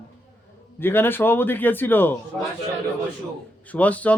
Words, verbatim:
যেখানে সভাপতি কে ছিল? সুভাষচন্দ্র বসু। সুভাষচন্দ্র